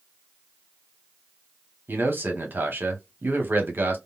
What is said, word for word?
You know, said Natasha, you have read the Gospel.